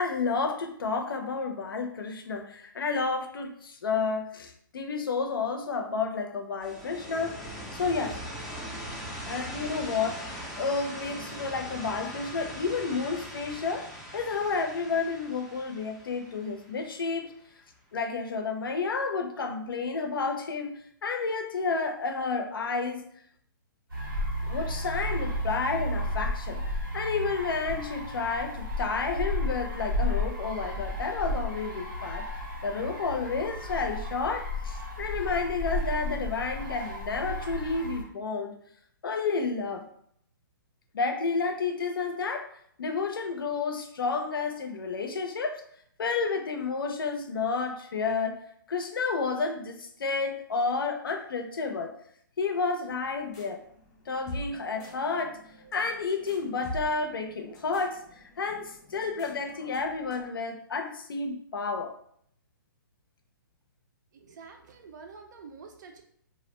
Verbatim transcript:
I love to talk about Balkrishna, and I love to uh, T V shows also about like a Balkrishna. So yes, and you know what uh, makes uh, like a Balkrishna even more special is how everyone in Gokul reacted to his mischiefs. Like Yashoda Maya would complain about him, and yet her, her eyes would shine with pride and affection. And even when she tried to tie him with like a rope, oh my god, that was the amazing part. The rope always fell short and reminding us that the divine can never truly be bound, only love. That Leela teaches us that devotion grows strongest in relationships filled with emotions, not fear. Krishna wasn't distant or unreachable. He was right there, tugging at hearts and eating butter, breaking pots, and still protecting everyone with unseen power. Exactly, and one of the most touching